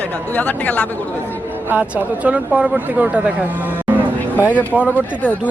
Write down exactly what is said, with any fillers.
দুই হাজার টাকা লাভে গরু বেশি। আচ্ছা, তো চলুন পরবর্তী গরুটা দেখায় ভাই। যে পরবর্তীতে